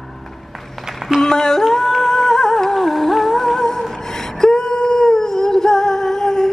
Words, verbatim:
My love.